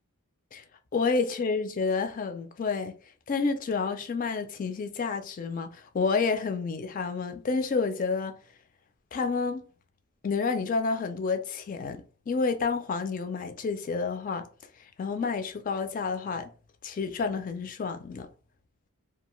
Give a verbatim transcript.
我也确实觉得很贵，但是主要是卖的情绪价值嘛，我也很迷他们，但是我觉得他们能让你赚到很多钱，因为当黄牛买这些的话，然后卖出高价的话，其实赚的很爽的。